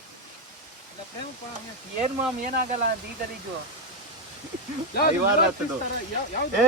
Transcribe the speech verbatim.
એટલે પ્રેમ પણ અમે પિયરમાં એના ગલા દી કરી જો ಯಾವ